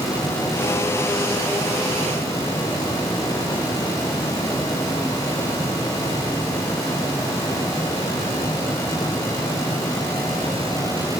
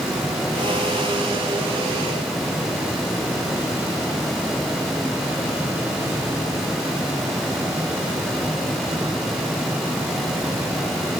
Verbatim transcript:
(no speech)